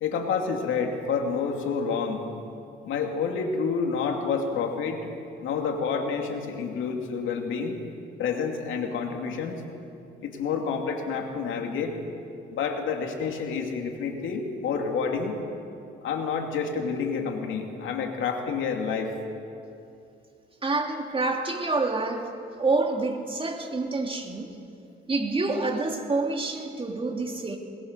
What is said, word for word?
A compass is right for no so long. My only true north was profit. Now the coordinations includes well-being, presence, and contributions. It's more complex map to navigate, but the destination is infinitely more rewarding. I'm not just building a company; I'm a crafting a life. And crafting your life own with such intention, you give others permission to do the same.